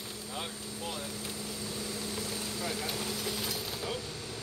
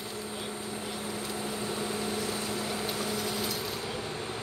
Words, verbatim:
(no speech)